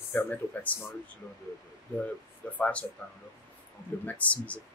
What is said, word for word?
permettre aux patineuses là, de, de, de faire ce temps-là. Donc, de maximiser.